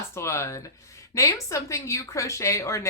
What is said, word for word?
Last one. Name something you crochet or knit